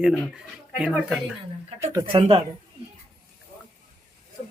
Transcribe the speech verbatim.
ಏನು ಏನಂತಾರೆ ಚಂದ ಅದು